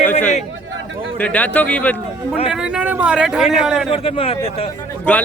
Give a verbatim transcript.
ਅੱਛਾ ਤੇ ਡੈਥ ਹੋ ਗਈ ਮੁੰਡੇ ਨੂੰ ਇਹਨਾਂ ਨੇ ਮਾਰਿਆ ਠਾਣੇ ਵਾਲਿਆਂ ਨੇ ਮਾਰ ਦਿੱਤਾ।